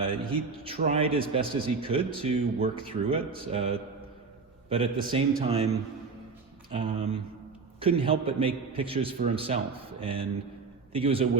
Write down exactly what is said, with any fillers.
Uh, he tried as best as he could to work through it, uh, but at the same time, um, couldn't help but make pictures for himself. And I think it was a way